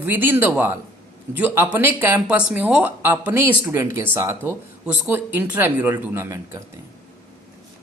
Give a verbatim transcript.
With in the wall, जो अपने campus में हो, अपने स्टूडेंट के साथ हो, उसको इंट्राम्यूरल टूर्नामेंट करते हैं।